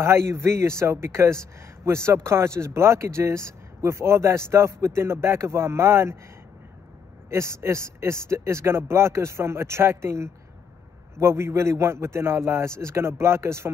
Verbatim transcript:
how you view yourself, because with subconscious blockages, with all that stuff within the back of our mind, it's it's it's it's gonna block us from attracting what we really want within our lives. It's gonna block us from